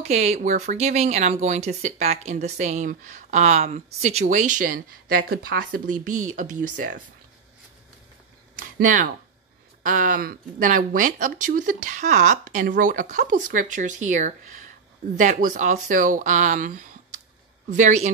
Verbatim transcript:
okay, we're forgiving, and I'm going to sit back in the same um, situation that could possibly be abusive. Now, um, then I went up to the top and wrote a couple scriptures here that was also um, very interesting.